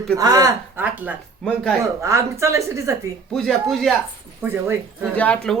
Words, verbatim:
आठला मग काय आम्ही चालायसाठी जाते पूजा पूजा पूजा वय पूजा आठला